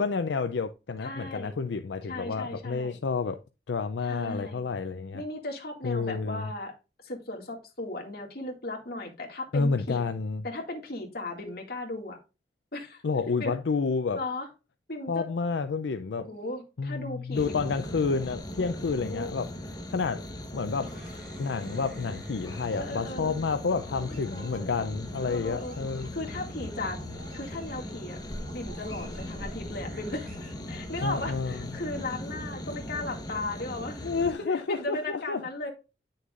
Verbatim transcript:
ก็แนวแนวเดียวกันนะใช่เหมือนกันนะคุณบีมหมายถึงใช่แบบว่าใช่แบบใช่ไม่ได้ชอบแบบดราม่าใช่อะไรเท่าไหร่อะไรเงี้ยนี่นี่จะชอบเอแนวแบบว่าอสืบสวนสอบสวนแนวที่ลึกลับหน่อยแต่ถ้าเอเป็นผีอเหมือนกันแต่ถ้าเป็นผีจ๋าบิ่มไม่กล้าดูอ่ะ หล่ออุย บิ่มบัสดูแบบเหรอบิ่มจะชอบมากคุณบีมแบบโอ้โหอืมถ้าดูผีดูตอนกลางคืนนะเที่ยงคืนอะไรโอ้เงี้ยแบบขนาดเหมือนแบบหนังแบบหนังผีไทยเออเออ อ่ะบัสชอบมากเพราะแบบทำถึงเหมือนกันอะไรเออเอออย่างเงี้ยเออคือถ้าผีจ๋าคือถ้าแนวผีอ่ะบิ่มจะหลอนไปทั้งอาทิตย์เลยอ่ะบิ่มจะนึกเออเออ ออกว่าคือล้างหน้าก็ไม่กล้าหลับตานึกออกว่าบิ่มจะเป็นอาการนั้นเลย